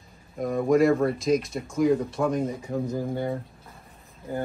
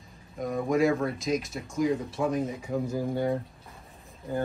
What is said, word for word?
uh, whatever it takes to clear the plumbing that comes in there.